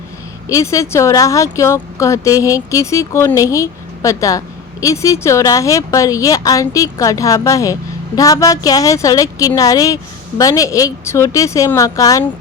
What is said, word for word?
इसे चौराहा क्यों कहते हैं किसी को नहीं पता। इसी चौराहे पर यह आंटी का ढाबा है। ढाबा क्या है, सड़क किनारे बने एक छोटे से मकान